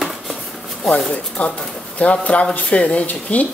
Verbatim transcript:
Olha, velho, tem uma trava diferente aqui.